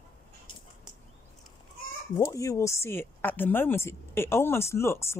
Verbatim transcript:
what you will see at the moment, it, it almost looks